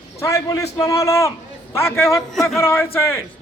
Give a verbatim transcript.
সাইফুল ইসলাম আলম তাকে হত্যা করা হয়েছে।